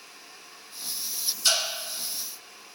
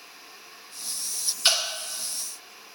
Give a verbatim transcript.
(no speech)